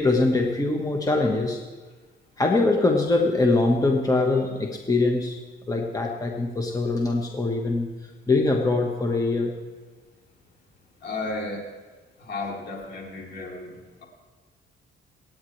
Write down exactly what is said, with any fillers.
present a few more challenges. Have you ever considered a long-term travel experience like backpacking for several months or even living abroad for a year? I have definitely dreamt